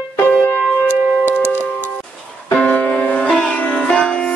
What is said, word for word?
(no speech)